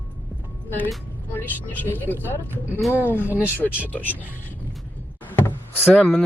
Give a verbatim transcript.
Навіть маліше, ніж я їду зараз? Ну, не швидше точно. Все, мене